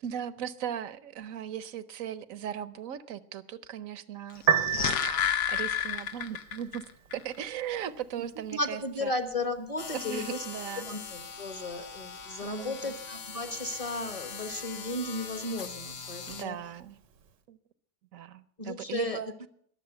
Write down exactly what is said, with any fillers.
Да, просто, э, если цель заработать, то тут, конечно, м, риски не оправдываются. Потому что, мне Надо кажется, выбирать заработать или быть да. студентом тоже. Э, заработать Мгм. за два часа большие деньги невозможно, поэтому Да. Да, как бы лучше либо